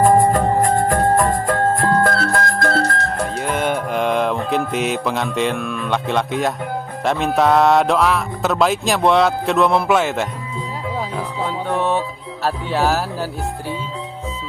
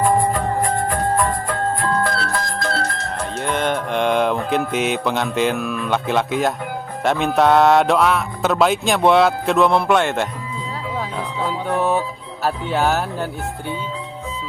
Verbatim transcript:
Nah, ya uh, mungkin di pengantin laki-laki ya. Saya minta doa terbaiknya buat kedua mempelai teh. Untuk Atian dan istri